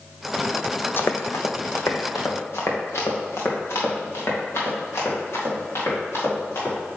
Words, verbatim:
(no speech)